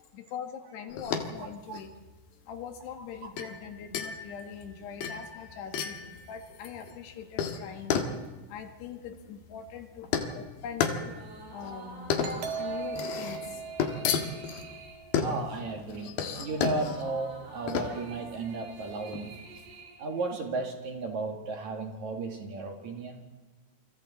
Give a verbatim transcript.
because a friend who also went to it. I was not very good and did not really enjoy it as much as we did, but I appreciated trying it. I think it's important to be open um, to new things. Oh, I agree. You never know uh, what you might end up allowing. Uh, what's the best thing about uh, having hobbies in your opinion?